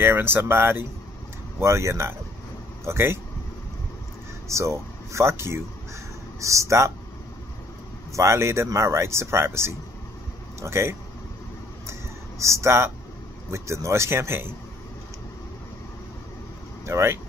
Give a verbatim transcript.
scaring somebody, well, you're not. Okay? So, fuck you. Stop violating my rights to privacy. Okay? Stop with the noise campaign. Alright?